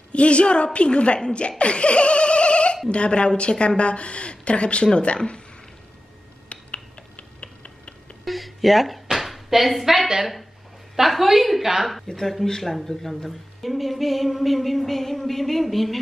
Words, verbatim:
Jezioro Pigwędzie. Dobra, uciekam, bo trochę przynudzam. Jak? Ten sweter, ta choinka. Ja to jak Michelin wyglądam. Bim, bim, bim, bim, bim, bim, bim, bim.